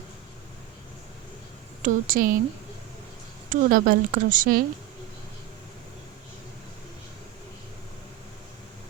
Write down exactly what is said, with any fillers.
two chain, two double crochet,